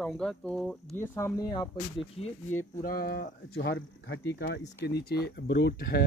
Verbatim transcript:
आऊँगा तो ये सामने आप देखिए, ये पूरा चोहार घाटी का, इसके नीचे बरोट है।